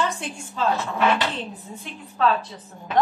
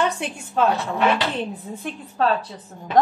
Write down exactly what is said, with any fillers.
sekiz parçalı. Ekmeğimizin sekiz parçasını da